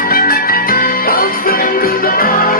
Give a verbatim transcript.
(no speech)